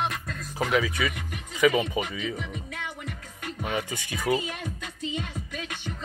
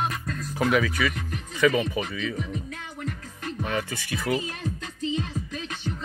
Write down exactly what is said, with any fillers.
comme d'habitude, très bon produit. On a tout ce qu'il faut.